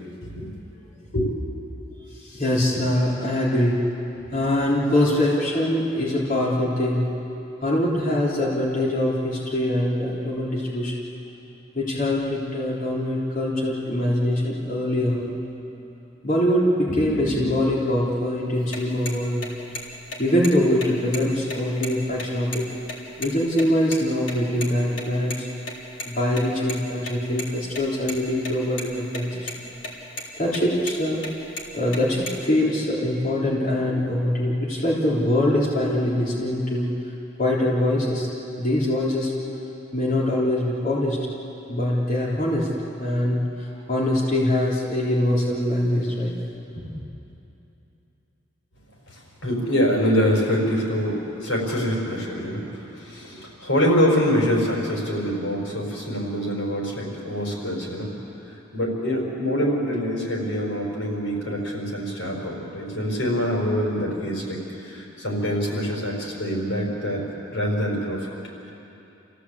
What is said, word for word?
Yes, uh, I agree. And perception is a powerful thing. Hollywood has the advantage of history and uh, global distribution, which helped it uh, dominate culture imagination early on. Bollywood became a symbolic of uh, Indian cinema world, even though it represents only a fraction of it. Vijay cinema is now building direct lines by reaching international film festivals and winning global recognition. That shifts, uh, uh, that shift feels uh, important and overdue. It's like the world is finally listening to quieter voices. These voices may not always be polished, but they are honest, and honesty has a universal language, right? Yeah, another aspect is how success is measured. You know. Hollywood often measures success through the box office numbers and awards like Oscars, you know. But you know, Bollywood relies heavily on opening week collections and star power. Right? Film cinema, however, in that case, like sometimes measures success by impact that rather than the profit.